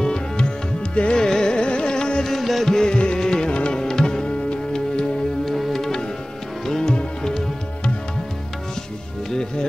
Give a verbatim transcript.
देर लगे आने में तुमको शुक्र है